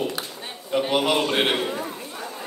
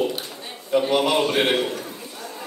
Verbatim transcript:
Kako vam malo prije rekao.